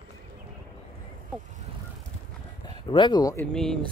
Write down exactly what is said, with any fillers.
Regel, it means